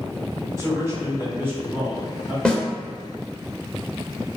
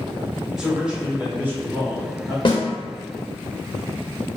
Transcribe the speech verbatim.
to Richmond and Mister Long.